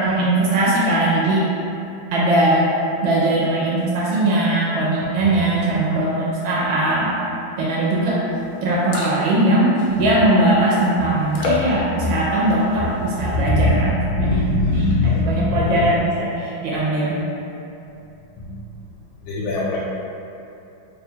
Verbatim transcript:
investasi kan, jadi ada belajar tentang investasinya, codingannya, cara membangun startup, dan ada juga drakor lain yang dia membahas tentang kayak kesehatan dokter bisa belajar kan. Jadi ada banyak pelajaran yang bisa diambil. Jadi banyak